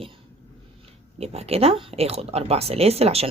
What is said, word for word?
جيبها كده، اخد اربع سلاسل عشان